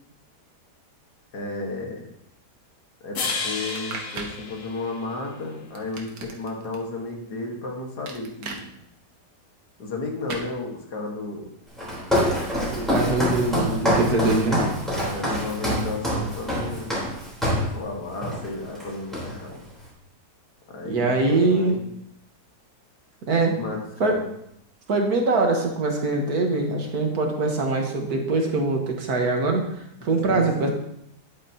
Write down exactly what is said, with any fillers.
É, é porque eles estão fazendo uma mata, aí eles têm que matar os amigos dele para não saber que. Os amigos não, né? Os caras do. E aí. É. Foi, foi bem da hora essa conversa que a gente teve. Acho que a gente pode conversar mais sobre depois, que eu vou ter que sair agora. Foi um prazer